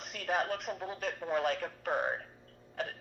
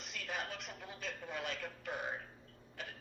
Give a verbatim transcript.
See, that looks a little bit more like a bird.